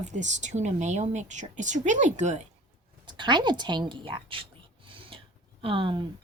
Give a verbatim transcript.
of this tuna mayo mixture. It's really good. It's kind of tangy, actually. Um,